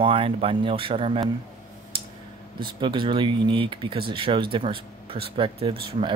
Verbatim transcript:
Wind by Neil Shusterman. This book is really unique because it shows different perspectives from